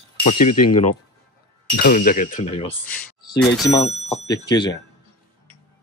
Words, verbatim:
まあ、キルティングのダウンジャケットになります。C がいちまんはっぴゃくきゅうじゅうえん。